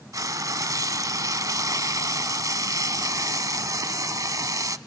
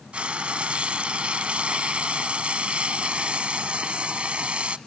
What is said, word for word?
(no speech)